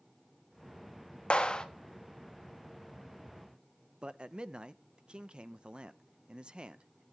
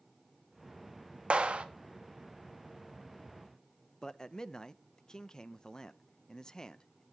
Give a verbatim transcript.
But at midnight the king came with a lamp in his hand,